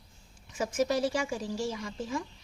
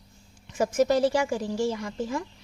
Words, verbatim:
सबसे पहले क्या करेंगे, यहाँ पे हम